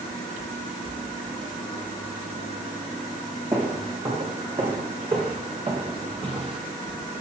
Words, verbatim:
(no speech)